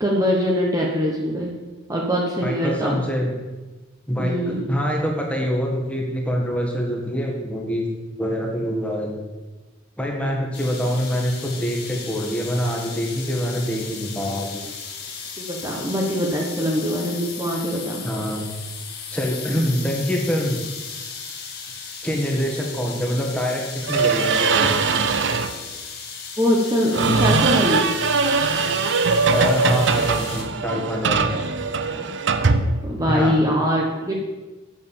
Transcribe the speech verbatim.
Conversion and accuracy में, और कौन से भाई तो ऐसा। सबसे भाई तो, हाँ ये तो पता ही होगा क्योंकि इतनी कॉन्ट्रोवर्शियल होती है मूवीज वगैरह पे लोग आ रहे हैं। भाई मैं सच्ची बताऊँ ना, मैंने इसको देख के छोड़ दिया, मैंने आज देखी थी, मैंने देख ही नहीं पाया। तू बता, मत ही बता इस फिल्म के बारे में, तू आगे बता। हाँ चल, डंकी फिल्म के निर्देशक कौन थे, मतलब डायरेक्ट किसने करी है? वो चल शाहरुख खान। हाँ हाँ हाँ, शाहरुख खान ने। भाई यार ये